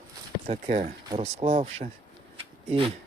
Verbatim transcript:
таке розклавши. І